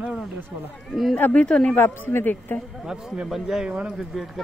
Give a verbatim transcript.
Dress वाला अभी तो नहीं, वापसी में देखते हैं। वापसी में बन जाएगा मैडम, फिर वेट कर